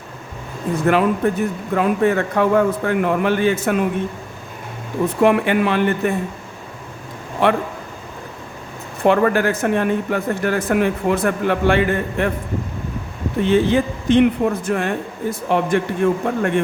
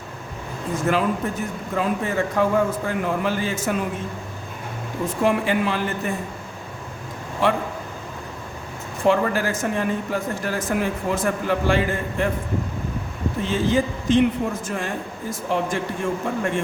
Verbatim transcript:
इस ग्राउंड पे जिस ग्राउंड पे रखा हुआ है उस पर एक नॉर्मल रिएक्शन होगी, तो उसको हम एन मान लेते हैं। और फॉरवर्ड डायरेक्शन यानी कि प्लस एक्स डायरेक्शन में एक फोर्स है अप्लाइड है एफ, तो ये ये तीन फोर्स जो हैं इस ऑब्जेक्ट के ऊपर लगे